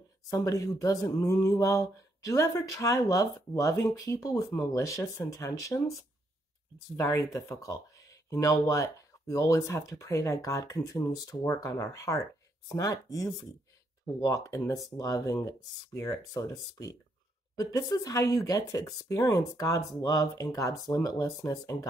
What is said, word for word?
somebody who doesn't mean you well. Do you ever try love loving people with malicious intentions? It's very difficult. You know what? We always have to pray that God continues to work on our heart. It's not easy to walk in this loving spirit, so to speak. But this is how you get to experience God's love and God's limitlessness and